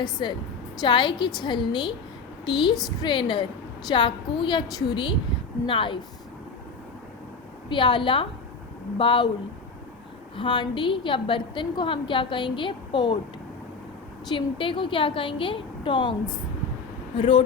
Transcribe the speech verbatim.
चाय की छलनी, टी स्ट्रेनर, चाकू या छुरी, नाइफ। प्याला, बाउल। हांडी या बर्तन को हम क्या कहेंगे? पॉट। चिमटे को क्या कहेंगे? टोंग्स। रोटी